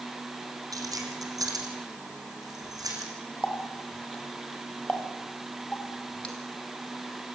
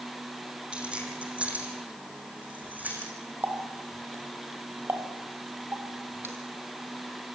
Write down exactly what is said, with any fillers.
(no speech)